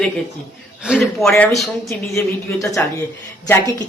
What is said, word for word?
দেখেছি, বুঝলি? পরে আমি শুনছি নিজে ভিডিওটা চালিয়ে, যাকে